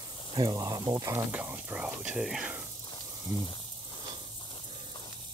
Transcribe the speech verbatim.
There are a lot more pine cones, bro, too. Mm.